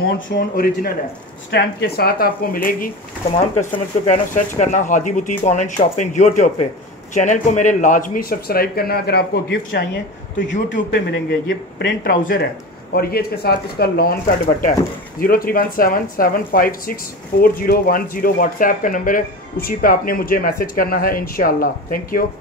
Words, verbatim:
Monsoon original है, stamp के साथ आपको मिलेगी। तमाम कस्टमर्स को कहना सर्च करना Hadi boutique online shopping YouTube पे। चैनल को मेरे लाजमी सब्सक्राइब करना। अगर आपको गिफ्ट चाहिए तो यूट्यूब पे मिलेंगे। ये प्रिंट ट्राउज़र है और ये इसके साथ इसका लॉन का दुपट्टा है। Zero three one seven seven five six four zero one zero WhatsApp का नंबर है, उसी पे आपने मुझे मैसेज करना है इंशाल्लाह। Thank you.